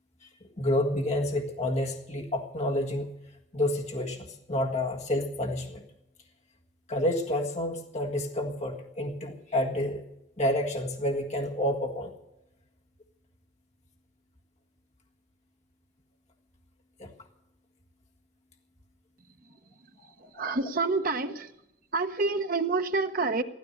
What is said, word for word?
Growth begins with honestly acknowledging those situations, not a self punishment. Courage transforms the discomfort into a di- directions where we can hope upon. Yeah. Sometimes I feel emotional courage